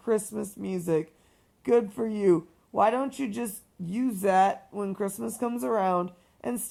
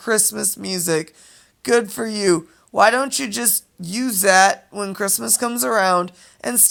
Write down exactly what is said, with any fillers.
Christmas music. Good for you. Why don't you just use that when Christmas comes around and